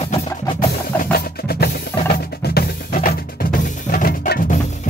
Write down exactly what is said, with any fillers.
(no speech)